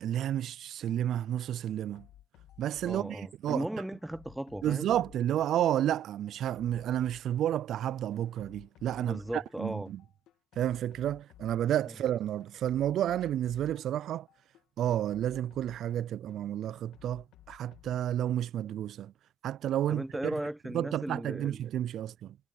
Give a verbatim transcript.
اللي هي مش سلمة، نص سلمة، بس اللي هو اه اه، ايه اه. المهم ان انت خدت خطوه، فاهم. بالظبط، اللي هو اه لا مش ه... م- انا مش في البؤرة بتاع هبدأ بكرة دي، لا انا بدأت بالظبط اه. النهاردة. فاهم فكرة، انا بدأت مم. فعلا النهاردة. فالموضوع يعني بالنسبة لي بصراحة اه لازم كل حاجة تبقى معمول لها خطة، حتى لو مش مدروسة، حتى لو طب انت انت ايه شايف إن رايك في الخطة الناس بتاعتك اللي دي مش اللي- هتمشي اصلا.